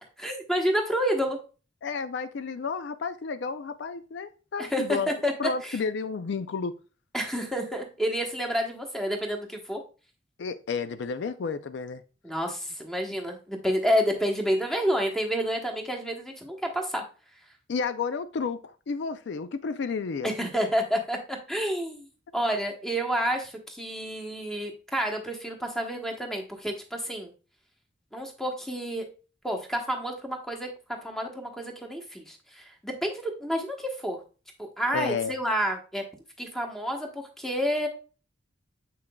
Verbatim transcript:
Imagina para o ídolo. É, vai que ele: "Nó, rapaz, que legal, rapaz, né, tá aqui do lado", pronto, criaria um vínculo. Ele ia se lembrar de você, né, dependendo do que for. É é, depende da vergonha também, né. Nossa, imagina, depende é, depende bem da vergonha, tem vergonha também que às vezes a gente não quer passar. E agora é o truco, e você, o que preferiria? Olha, eu acho que, cara, eu prefiro passar vergonha também, porque, tipo assim, vamos supor que, pô, ficar famoso por uma coisa, ficar famosa por uma coisa que eu nem fiz. Depende do, imagina o que for. Tipo, ai, sei É. lá, é, fiquei famosa porque